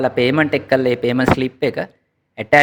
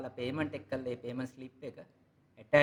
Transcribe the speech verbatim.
payment එක කළා ඒ payment slip එක